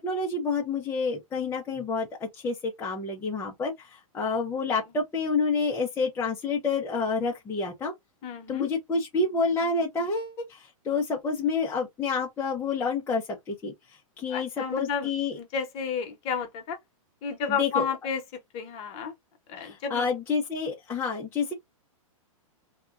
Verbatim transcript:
Technology बहुत मुझे कहीं न कहीं बहुत अच्छे से काम लगी वहाँ पर। अ, वो लैपटॉप पे उन्होंने ऐसे ट्रांसलेटर अ, रख दिया था, हुँ, तो हुँ। मुझे कुछ भी बोलना रहता है, तो सपोज़ मैं अपने आप अ, वो लर्न कर सकती थी कि अच्छा सपोज़ मतलब कि जैसे क्या होता था कि जब आप देखो वहाँ पे शिफ्ट हुई हाँ, अ, जब अ, जैसे हाँ, जैसे